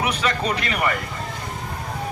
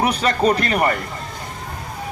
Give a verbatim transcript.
পুরুষরা কঠিন হয়।